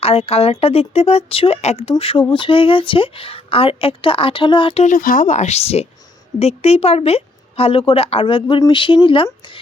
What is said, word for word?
আর কালারটা দেখতে পাচ্ছ একদম সবুজ হয়ে গেছে আর একটা আঠালো আঠালো ভাব আসছে। দেখতেই পারবে ভালো করে আরও একবার মিশিয়ে নিলাম।